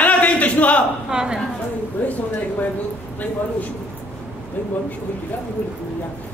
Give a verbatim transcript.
أنا تين تشنوها؟ ها.